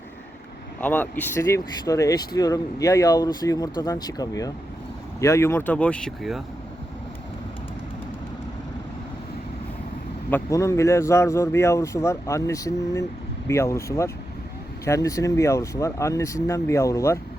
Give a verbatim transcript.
Ama istediğim kuşları eşliyorum. Ya yavrusu yumurtadan çıkamıyor, ya yumurta boş çıkıyor. Bak bunun bile zar zor bir yavrusu var. Annesinin bir yavrusu var. Kendisinin bir yavrusu var. Annesinden bir yavru var.